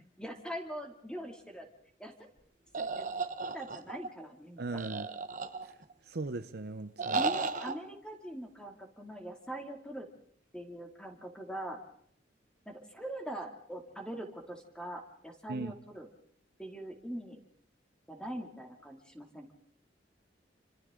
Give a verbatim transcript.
野菜も料理してる。野菜室ってピザじゃないからね、うまだ。ん。そうですよね、本当に。ね、アメリカ人の感覚の野菜を取るっていう感覚が、なんかサラダを食べることしか野う菜をん。取るっていう意味がないみたいな感じしませんか？